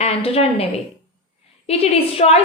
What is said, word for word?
and run away. It destroys